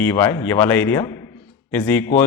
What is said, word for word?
Py, ये वाला area is equal